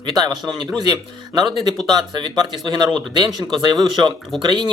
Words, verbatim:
Вітаю вас, шановні друзі. Народний депутат від партії «Слуги народу» Демченко заявив, що в Україні